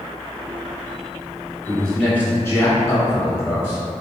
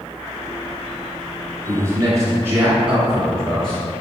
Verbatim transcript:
who was next to jack up for the trucks.